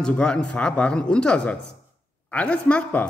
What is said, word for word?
sogar einen fahrbaren Untersatz. Alles machbar.